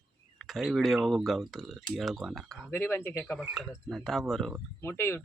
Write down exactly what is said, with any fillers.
काही व्हिडिओ बघावतं रियाळ कोणा गरिबांचे खेका बघतात नाही ता बरोबर मोठे